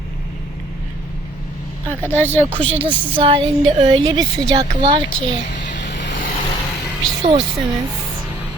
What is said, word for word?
Arkadaşlar Kuşadası sahilinde öyle bir sıcak var ki bir sorsanız.